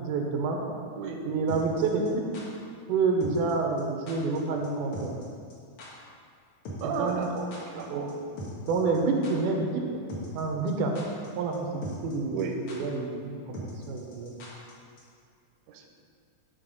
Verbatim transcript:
directement. Oui, il a envie de faire des trucs peut déjà jouer le local en fait. Ah, d'accord, d'accord. Donc les huit premières équipes en dix cas ont la possibilité de jouer les compétitions.